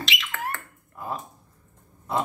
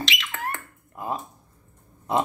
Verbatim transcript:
Đó. Đó.